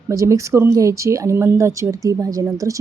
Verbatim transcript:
म्हणजे मिक्स करून घ्यायची आणि मंद आचेवरती भाजी नंतर